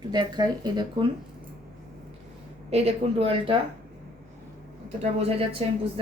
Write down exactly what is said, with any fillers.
দেখাই, এই দেখুন, এই দেখুন ডোয়েলটা, কতটা বোঝা যাচ্ছে আমি বুঝতে